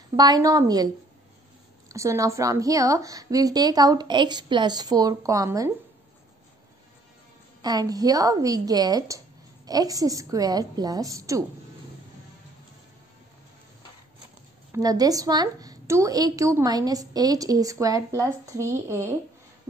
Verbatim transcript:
binomial. So now from here we'll take out x plus four common, and here we get x square plus two. Now this one, two a cube minus eight a square plus three a